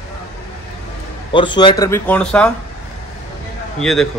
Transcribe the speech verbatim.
और स्वेटर भी कौन सा, ये देखो